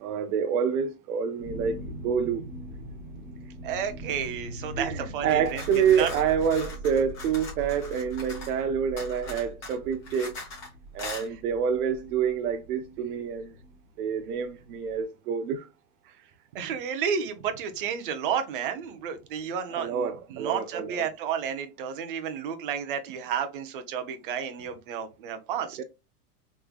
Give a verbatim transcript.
Uh, they always call me like Golu. Okay, so that's a funny name. It's Actually, not. I was uh, too fat in my childhood and I had chubby cheeks, and they always doing like this to me, and they named me as Golu. Really, but you changed a lot, man. Bro, you are A not lot, a not lot, a chubby lot. at all, and it doesn't even look like that you have been so chubby guy in your, you know, you know, past.